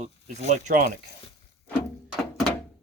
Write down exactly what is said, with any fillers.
is electronic.